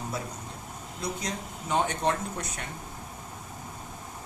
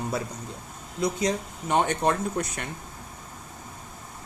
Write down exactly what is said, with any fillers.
Number बन गया। Look here, now according to question